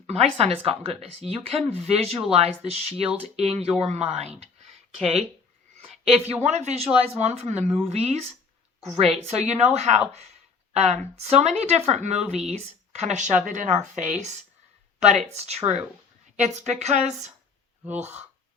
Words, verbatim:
my son has gotten good at this. You can visualize the shield in your mind, okay? If you want to visualize one from the movies, great. So you know how um, so many different movies kind of shove it in our face, but it's true. It's because, ugh,